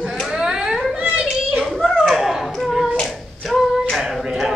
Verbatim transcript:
Hermione.